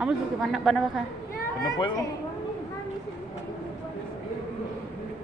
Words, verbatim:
Vamos porque van a, van a bajar. ¿No puedo?